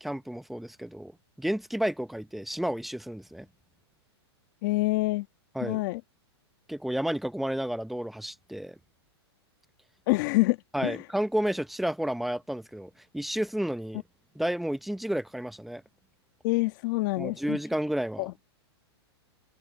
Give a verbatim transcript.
キャンプもそうですけど、原付バイクを借りて島を一周するんですね。ええはい。はい。結構山に囲まれながら道路走って、はい。観光名所ちらほら回ったんですけど、一周するのに、だいもういちにちぐらいかかりましたね。えー、そうなんもう10ですね。時間ぐらいは。結構。